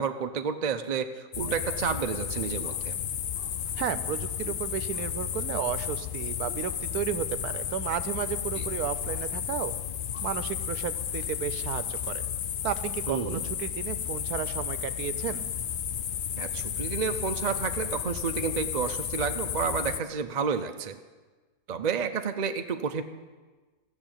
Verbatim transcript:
ব্যবহার করতে, করতে আসলে উল্টো একটা চাপ বেড়ে যাচ্ছে নিজের মধ্যে। হ্যাঁ, প্রযুক্তির উপর বেশি নির্ভর করলে অস্বস্তি বা বিরক্তি তৈরি হতে পারে। তো মাঝে মাঝে জি। পুরোপুরি অফলাইনে থাকাও মানসিক প্রশান্তিতে বেশ সাহায্য করে। তো আপনি কি হুম। কখনো ছুটির দিনে ফোন ছাড়া সময় কাটিয়েছেন? হ্যাঁ, ছুটির দিনে ফোন ছাড়া থাকলে তখন শুরুতে কিন্তু একটু অস্বস্তি লাগলো, পরে আবার দেখা যাচ্ছে যে ভালোই লাগছে। তবে একা থাকলে একটু কঠিন